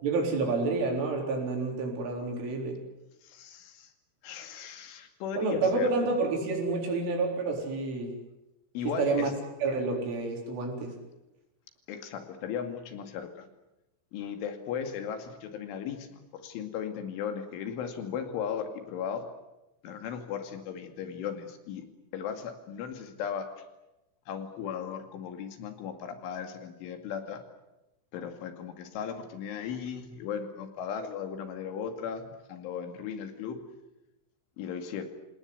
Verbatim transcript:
Yo creo que sí lo valdría, ¿no? Ahorita anda en un temporada increíble. Podría bueno, tampoco ser. tanto porque sí es mucho dinero, pero sí, Igual sí estaría más es, cerca de lo que estuvo antes. exacto, estaría mucho más cerca. Y después el Barça fichó también a Griezmann por ciento veinte millones, que Griezmann es un buen jugador y probado, pero no era un jugador de ciento veinte millones. Y el Barça no necesitaba a un jugador como Griezmann como para pagar esa cantidad de plata, pero fue como que estaba la oportunidad ahí y bueno, vamos a pagarlo de alguna manera u otra, dejando en ruina el club y lo hicieron.